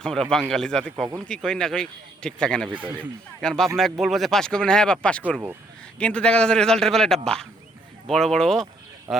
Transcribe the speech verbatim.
আমরা বাঙালি জাতি কখন কি কই না কই ঠিক থাকে না ভিতরে, কারণ বাপ মা এক বলবো যে পাস করবেন, হ্যাঁ বাপ পাস করবো, কিন্তু দেখা যাচ্ছে রেজাল্টের বেলায় ডাব্বা, বড় বড়